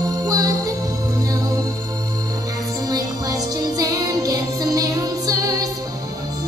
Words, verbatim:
What the no? Ask my questions and get some answers.